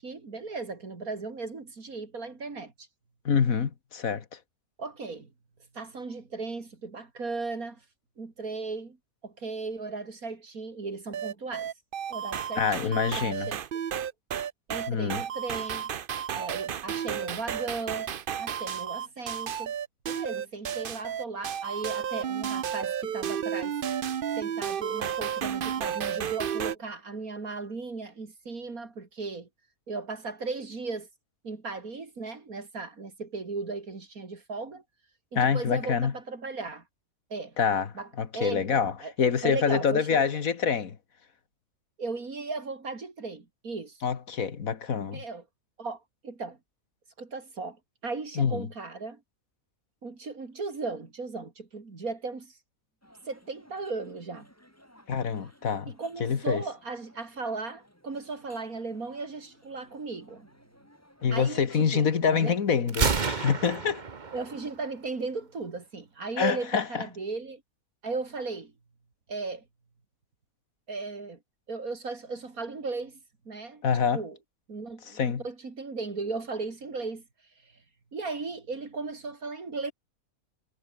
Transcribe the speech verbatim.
que, beleza, aqui no Brasil mesmo decidi ir pela internet. Uhum, certo. Ok, estação de trem super bacana, entrei, ok, horário certinho, e eles são pontuais. Horário certinho. Ah, imagina. Entrei hum. no trem, é, achei meu vagão, achei meu assento, beleza, sentei lá, tô lá, aí até um rapaz que estava atrás, sentado na poltrona de trás, me ajudou a colocar a minha malinha em cima, porque eu ia passar três dias em Paris, né, nessa, nesse período aí que a gente tinha de folga, e Ai, depois ia voltar para trabalhar. É, tá, bacana. ok, é, legal. E aí você ia legal, fazer toda a viagem de trem? Eu ia voltar de trem, isso. Ok, bacana. Eu, ó, então, escuta só. Aí chegou hum. um cara, um, tio, um tiozão, tiozão, tipo, devia ter uns setenta anos já. Caramba, tá. E começou que ele fez? A, a falar, começou a falar em alemão e a gesticular comigo. E aí, você fingindo tipo, que tava entendendo. Eu fingindo que tava entendendo tudo, assim. Aí eu olhei pra cara dele, aí eu falei, é, é, eu, eu, só, eu só falo inglês, né? Uh-huh. Tipo, não, não tô te entendendo. E eu falei isso em inglês. E aí ele começou a falar inglês